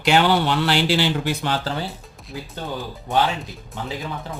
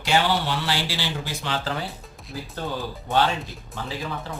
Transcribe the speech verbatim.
కేవలం one ninety nine rupees మాత్రమే with warranty. మన దగ్గర మాత్రం